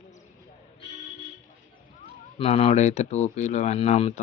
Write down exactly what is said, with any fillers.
మనోడైతే టోపీలు అవన్నీ అమ్ముతా